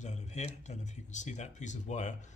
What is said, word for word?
out of here. Don't know if you can see that piece of wire.